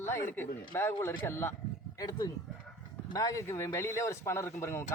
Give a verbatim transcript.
எல்லாம் இருக்கு, பேக்குள்ள இருக்கு, எல்லாம் எடுத்து பேக்குக்கு வெளியிலே ஒரு ஸ்பேனர் இருக்கும் பாருங்க.